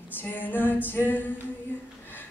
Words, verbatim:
见啊见呀